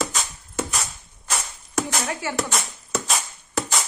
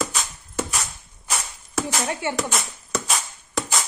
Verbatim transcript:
ಈ ಥರ ಕೇರ್ಕೋಬೇಕು.